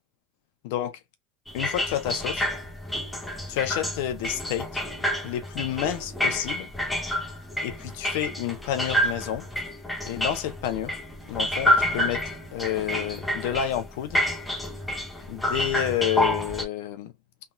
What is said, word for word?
Donc, une fois que tu as ta sauce, tu achètes des steaks les plus minces possibles et puis tu fais une panure maison. Et dans cette panure, dans le fond, tu peux mettre euh, de l'ail en poudre, des, euh,